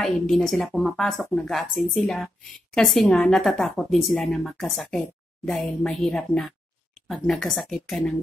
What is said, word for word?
hindi na sila pumapasok, nag-a-absent sila kasi nga natatakot din sila na magkasakit dahil mahirap na pag nagkasakit ka ng